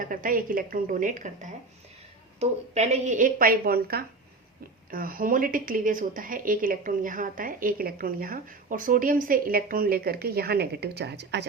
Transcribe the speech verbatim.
करता है, एक इलेक्ट्रॉन डोनेट करता है। तो पहले ये एक पाई बॉन्ड का होमोलिटिक क्लीवेज होता है, एक इलेक्ट्रॉन यहाँ आता है, एक इलेक्ट्रॉन यहाँ, और सोडियम से इलेक्ट्रॉन लेकर के यहाँ नेगेटिव चार्ज आ जाता है।